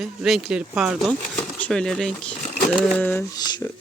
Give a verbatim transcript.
renkleri pardon. Şöyle renk e, şu